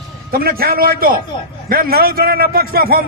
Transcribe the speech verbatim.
તમને ખ્યાલ હોય તો મેં નવ જણાના પક્ષમાં ફોર્મ